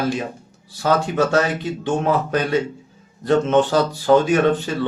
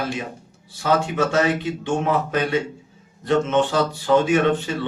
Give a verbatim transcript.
लिया। साथ ही बताया कि दो माह पहले जब नौशाद सऊदी अरब से